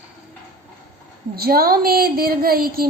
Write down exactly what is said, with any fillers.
ज में दीर्घ ई की